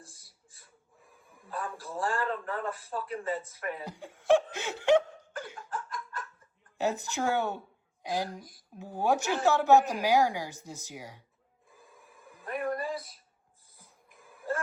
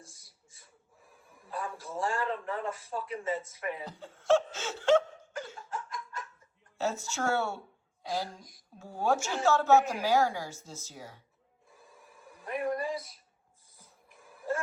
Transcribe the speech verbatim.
I'm glad I'm not a fucking Mets fan. That's true. And what's your thought about the Mariners this year?